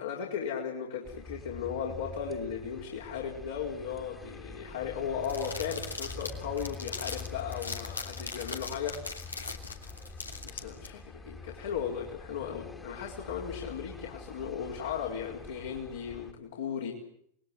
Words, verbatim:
انا فاكر يعني انه كانت فكره ان هو البطل اللي بيمشي يحارب ده ويقعد يحارب، هو اه واقعي بس في نفس الوقت قوي وبيحارب بقى ومحدش بيعمل له حاجه. بس انا مش فاكر، كانت حلوه والله، كانت حلوه قوي. انا حاسه كمان مش امريكي، حاسه انه هو مش عربي، يعني ممكن هندي ممكن كوري.